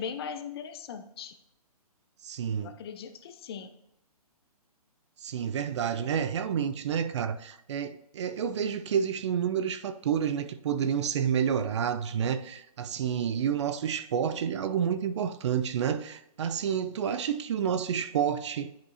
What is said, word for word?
bem mais interessante. Sim. Eu acredito que sim. Sim, verdade, né? Realmente, né, cara? É, é, eu vejo que existem inúmeros fatores, né, que poderiam ser melhorados, né? Assim, e o nosso esporte, ele é algo muito importante, né? Assim, tu acha que o nosso esporte